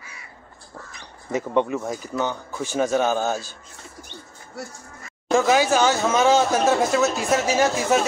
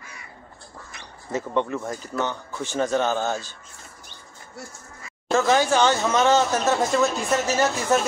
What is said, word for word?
देखो बबलू भाई कितना खुश नजर आ रहा है आज। तो गाइस आज हमारा तंत्र फेस्टिवल का तीसरा दिन है। तीसरा दिन